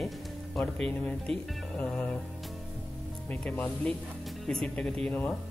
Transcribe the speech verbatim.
ඔයාලට පේනවා ඇති මේකේ monthly visit එක තියෙනවා